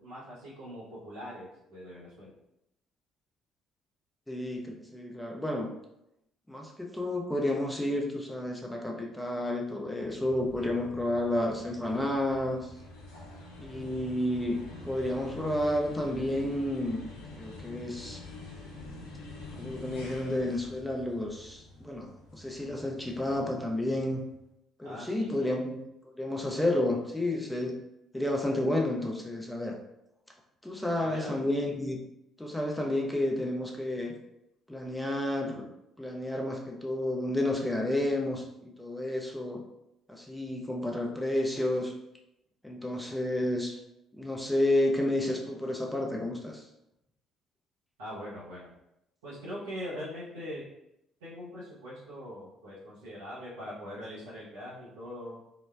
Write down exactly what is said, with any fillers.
más así como populares de Venezuela. Sí, sí, claro. Bueno, más que todo podríamos ir, tú sabes, a la capital y todo eso, podríamos probar las empanadas y podríamos probar también lo que es, algo que me dijeron de Venezuela, los, bueno, no sé si la salchipapa también, pero ah, sí, podríamos, podríamos hacerlo, sí, sí, sería bastante bueno. Entonces, a ver, tú sabes también, tú sabes también que tenemos que planear, planear más que todo dónde nos quedaremos y todo eso, así, comparar precios. Entonces, no sé qué me dices tú por esa parte, ¿cómo estás? Ah, bueno, bueno. Pues creo que realmente tengo un presupuesto pues considerable para poder realizar el viaje y todo.